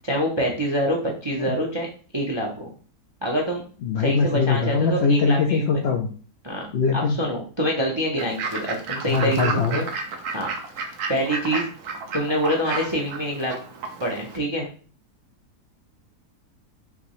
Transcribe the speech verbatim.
चाहे वो पैंतीस हजार हो, पच्चीस हजार हो, चाहे एक लाख हो। अगर तुम भाई सही मैं से सही बचाना बता रहा हूँ, चाहते मैं हो तो सही एक लाख तरीके से ही में। सोता हूँ। हाँ अब लेकिन सुनो, तुम्हें गलतियां गिनाएंगे फिर, अब तुम सही हाँ तरीके से बताओ। सोचो। हाँ, पहली चीज, तुमने बोला तुम्हारे सेविंग में एक लाख पड़े हैं, ठीक है।